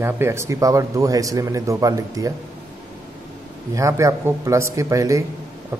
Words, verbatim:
यहाँ पे x की पावर दो है इसलिए मैंने दो बार लिख दिया। यहाँ पे आपको प्लस के पहले और